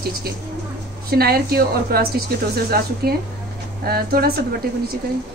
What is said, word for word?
Stitch के शनायर के और क्रॉस स्टिच के ट्राउजर्स आ चुके हैं। थोड़ा सा दुपट्टे को नीचे करें।